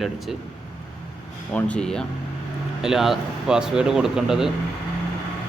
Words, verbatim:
അടിച്ച് ഓൺ ചെയ്യുക. അതിൽ പാസ്വേഡ് കൊടുക്കേണ്ടത്